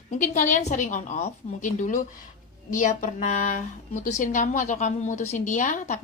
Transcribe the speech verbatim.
Mungkin kalian sering on off, mungkin dulu dia pernah mutusin kamu atau kamu mutusin dia, tapi